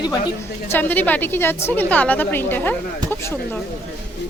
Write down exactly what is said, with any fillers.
Chanderi batik Chanderi বাটিকই যাচ্ছে, কিন্তু আলাদা প্রিন্টে। হ্যাঁ, খুব সুন্দর।